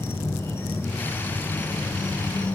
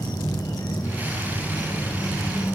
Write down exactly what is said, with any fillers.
(no speech)